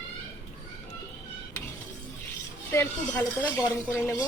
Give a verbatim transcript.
তেল খুব ভালো করে গরম করে নেব।